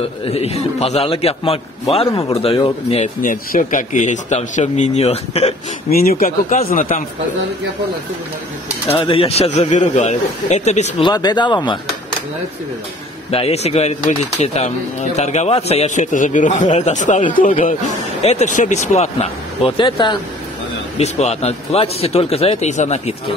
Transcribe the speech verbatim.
Pazarlık yapmak var mı burada? Yok, нет, нет, все как есть, там все меню. Меню как указано, там... Pazarlık yaparlarsa bunları geçiyor. Я сейчас заберу, говорит. Это бесплатно, bedava mı? Bunlar hepsi bedava. Да, если, говорит, будете там торговаться, я все это заберу, доставлю только. Это все бесплатно. Вот это бесплатно. Платите только за это и за напитки.